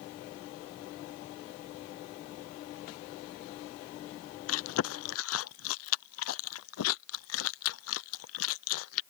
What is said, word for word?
(no speech)